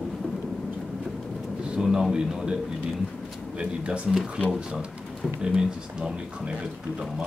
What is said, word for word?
So now we know that it didn't, when it doesn't close, uh, that means it's normally connected to the mouth.